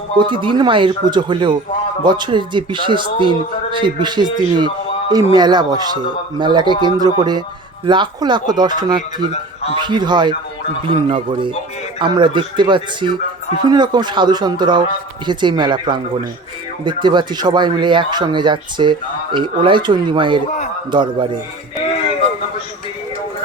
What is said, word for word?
প্রতিদিন মায়ের পুজো হলেও বছরের যে বিশেষ দিন, সেই বিশেষ দিনে এই মেলা বসে। মেলাকে কেন্দ্র করে লাখো লাখো দর্শনার্থীর ভিড় হয় বিননগরে। আমরা দেখতে পাচ্ছি বিভিন্ন রকম সাধু সন্তরাও এসেছে এই মেলা প্রাঙ্গণে। দেখতে পাচ্ছি সবাই মিলে একসঙ্গে যাচ্ছে এই ওলাই চণ্ডী মায়ের দরবারে।